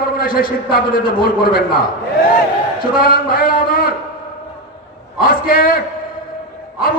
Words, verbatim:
সেই সিদ্ধান্ত নিতে ভুল করবেন না। সুতরাং ভাইরা আমার, আজকে